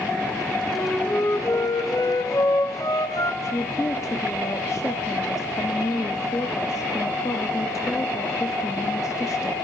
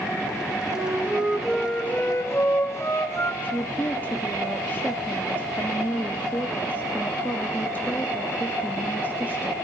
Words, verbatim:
You appear to be like shepherds from a new quarters in a probably twelve or fifteen minutes distance.